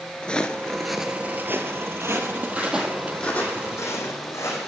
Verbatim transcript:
(no speech)